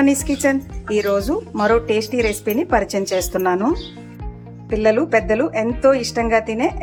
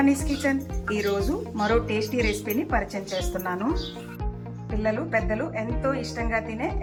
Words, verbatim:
Anees kitchen ఈరోజు మరో tasty రెసిపీని పరిచయం చేస్తున్నాను. పిల్లలు పెద్దలు ఎంతో ఇష్టంగా తినే